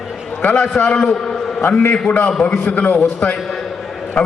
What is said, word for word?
కళాశాలలు అన్నీ కూడా భవిష్యత్తులో వస్తాయి.